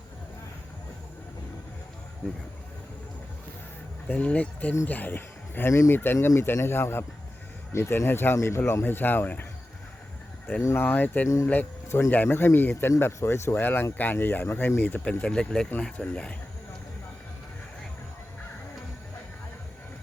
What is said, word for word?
นี่ครับเต็นท์เล็กเต็นท์ใหญ่ใครไม่มีเต็นท์ก็มีเต็นท์ให้เช่าครับมีเต็นท์ให้เช่ามีพัดลมให้เช่าเนี่ยเต็นท์น้อยเต็นท์เล็กส่วนใหญ่ไม่ค่อยมีเต็นท์แบบสวยๆอลังการใหญ่ๆไม่ค่อยมีจะเป็นเต็นท์เล็กๆนะส่วนใหญ่